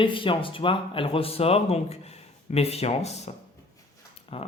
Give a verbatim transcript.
Méfiance, tu vois, elle ressort, donc méfiance.